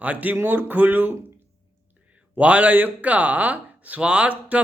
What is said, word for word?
అతి మూర్ఖులు, వాళ్ళ యొక్క స్వార్థ